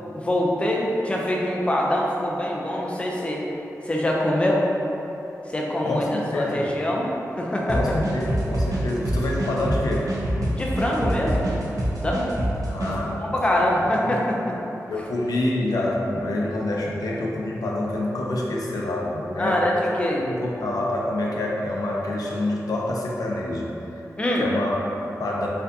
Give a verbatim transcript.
voltei, tinha feito um empadão, ficou bem bom. Não sei se você já comeu, se é comum na sua região. Com certeza, com certeza. Você vai empadão de quê? De frango mesmo, tá? Bom pra caramba. Eu comi, cara, no Nordeste tempo, eu comi empadão que eu nunca vou esquecer lá. Ah, era de quê? Eu vou pra lá pra comer que é uma que eles chamam de torta sertaneja. Hum. Que é uma empada